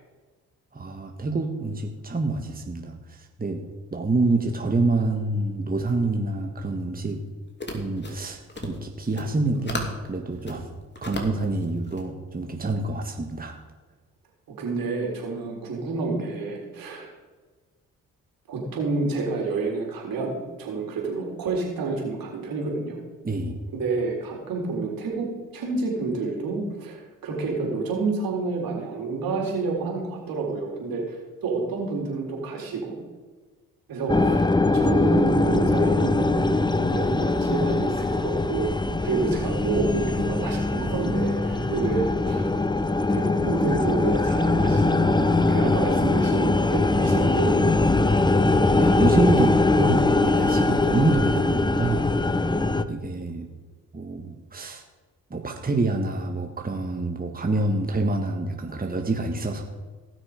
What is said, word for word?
아, 태국 음식 참 맛있습니다. 근데 너무 이제 저렴한 노상이나 그런 음식은 좀 기피하시는 게 그래도 좀 건강상의 이유도 좀 괜찮을 것 같습니다. 근데 저는 궁금한 게 보통 제가 여행을 가면 저는 그래도 로컬 식당을 좀 가는 편이거든요. 네. 근데 가끔 보면 태국 현지 분들도 그렇게 노점상을 많이 안 가시려고 하는 것 같더라고요. 근데 또 어떤 분들은 또 가시고 그래서 저는 그리고 제가 뭐 이런 거 맛있는 건데 요즘도 되게 뭐, 뭐 박테리아나 뭐 그런 뭐 감염될 만한 약간 그런 여지가 있어서